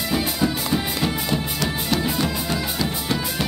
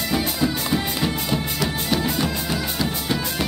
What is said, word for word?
(no speech)